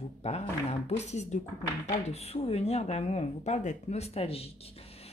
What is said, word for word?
vous parle. On a un beau six de coupe, on vous parle de souvenirs d'amour, on vous parle d'être nostalgique.